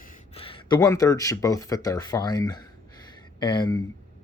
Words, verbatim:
The one-third should both fit there fine, and